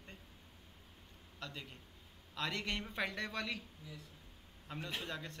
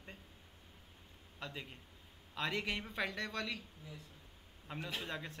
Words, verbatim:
पे। अब देखिए आ रही है कहीं पे फाइल टाइप वाली, हमने उसको जाके